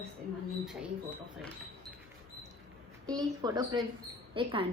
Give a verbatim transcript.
ಒಂದು ನಿಮಿಷ ಈ ಫೋಟೋ ಫ್ರೇಮ್, ಈ ಫೋಟೋ ಫ್ರೇಮ್ ಏ ಕಾಣ್